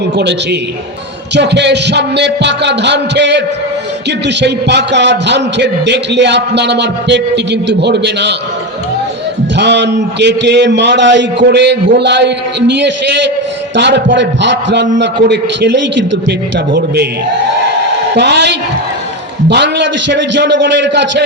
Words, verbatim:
করেছি। চোখের সামনে পাকা ধান ক্ষেত, কিন্তু সেই পাকা ধান ক্ষেত দেখলে আপনার আমার পেটটি কিন্তু ভরবে না। ধান কেটে মাড়াই করে গোলায় নিয়ে এসে তারপরে ভাত রান্না করে খেলেই কিন্তু পেটটা ভরবে। তাই বাংলাদেশের জনগণের কাছে